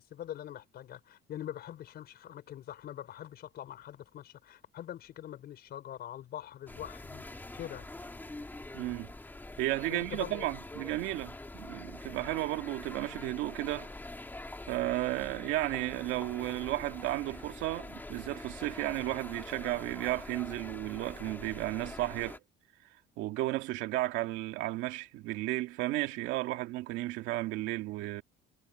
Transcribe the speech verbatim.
الاستفاده اللي انا محتاجها. يعني ما بحبش امشي في اماكن زحمه، ما بحبش اطلع مع حد في مشى، بحب امشي كده ما بين الشجر على البحر لوحدي كده. امم هي دي انت جميلة فاهم. طبعا، دي جميلة، تبقى حلوة برضو وتبقى ماشي في هدوء كده. ف يعني لو الواحد عنده الفرصة بالذات في الصيف، يعني الواحد بيتشجع، بي- بيعرف ينزل، والوقت من بيبقى الناس صاحية والجو نفسه يشجعك على ال- على المشي بالليل، فماشي اه الواحد ممكن يمشي فعلا بالليل